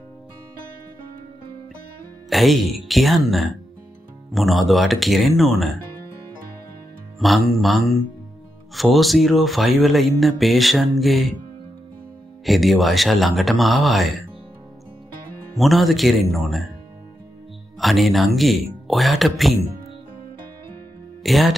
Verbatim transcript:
ඇයි කියන්න? මොනවද ඔයාට කිරෙන්න ඕන? මං මං four oh five වල ඉන්න පේෂන්ගේ හෙදිය වායිෂා ළඟටම ආවාය. මොනවද කිරෙන්න ඕන? අනේ නංගි ඔයාට පිං. එයාට